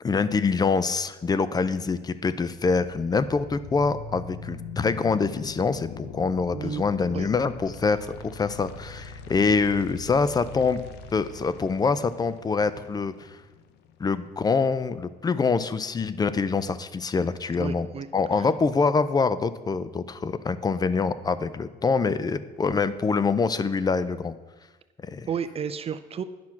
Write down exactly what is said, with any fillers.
Une intelligence délocalisée qui peut te faire n'importe quoi avec une très grande efficience et pourquoi on aura Mhm. besoin d'un Oui. humain pour faire ça, pour faire ça. Et euh, ça, ça tombe, euh, ça, pour moi, ça tombe pour être le, le grand, le plus grand souci de l'intelligence artificielle Oui, actuellement. oui. On, on va pouvoir avoir d'autres, d'autres inconvénients avec le temps, mais euh, même pour le moment, celui-là est le grand. Et- Oui, et surtout,